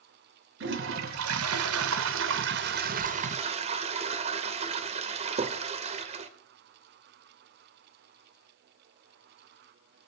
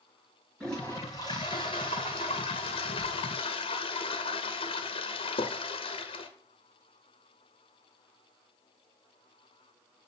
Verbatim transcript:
(no speech)